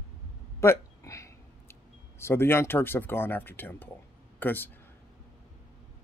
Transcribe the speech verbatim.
But, so the Young Turks have gone after Tim Pool. Because